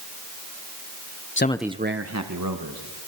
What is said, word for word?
Some of these rare happy rovers